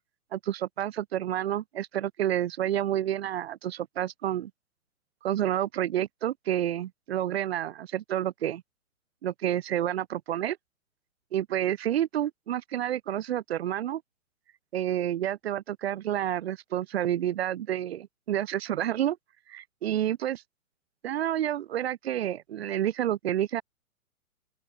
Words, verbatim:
a tus papás, a tu hermano. Espero que les vaya muy bien a, a tus papás con, con su nuevo proyecto, que logren a- hacer todo lo que, lo que se van a proponer. Y pues sí, tú más que nadie conoces a tu hermano, eh, ya te va a tocar la responsabilidad de, de asesorarlo. Y pues, no, ya verá que elija lo que elija